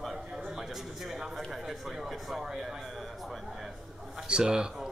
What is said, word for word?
I just okay, good point. Good point. Yeah, no, no, that's fine. Yeah. So.